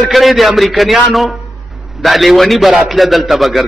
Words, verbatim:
کړي د امریکایانو دا لیونی براتله دلته بغیر